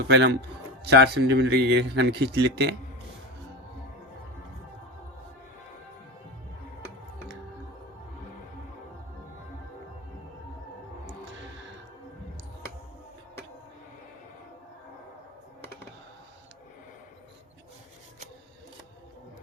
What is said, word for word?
तो पहले हम चार सेंटीमीटर की ये सेक्शन खींच लेते हैं।